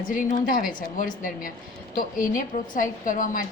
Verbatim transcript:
હાજરી નોંધાવે છે વર્ષ દરમિયાન, તો એને પ્રોત્સાહિત કરવા માટે